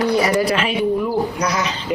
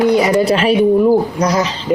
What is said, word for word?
นี่อาจจะให้ดูรูปนะคะ